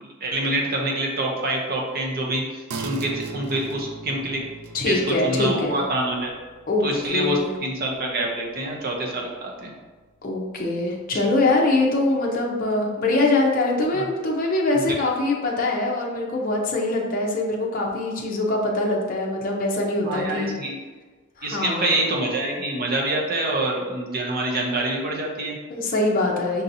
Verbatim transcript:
Eliminate करने के लिए टॉप फाइव टॉप टेन जो भी चुन के उनके उस गेम के लिए ठीक जिसको है, चुनना ठीक हो है। वो हटाना है। तो इसके लिए वो ओके। तीन साल का गैप देते हैं, चौथे साल कराते हैं। ओके चलो यार, ये तो मतलब अ, बढ़िया जानकारी। तुम्हें तुम्हें भी वैसे दे- काफी पता है, और मेरे को बहुत सही लगता है ऐसे। मेरे को काफी चीजों का पता लगता है, मतलब ऐसा नहीं हाँ होता यार, कि। इस इस गेम का हाँ, यही तो मजा है कि मजा भी आता है और जो हमारी जानकारी भी बढ़ जाती है। सही बात है।